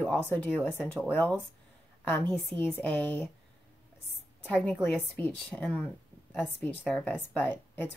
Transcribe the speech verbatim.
who also do essential oils. Um, he sees a, technically a speech and a speech therapist, but it's